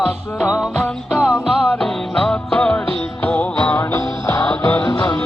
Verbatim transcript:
आसरा म्हणता मारी नथडी कोवाणी सागर